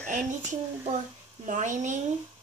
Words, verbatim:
anything but mining.